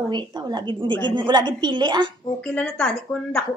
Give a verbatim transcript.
Uwi ta, wala gid hindi gid wala gid pili ah. Okay lang na tani kun dako